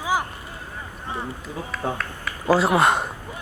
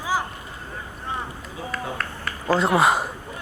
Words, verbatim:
아. 뜨겁다. 어 잠깐만.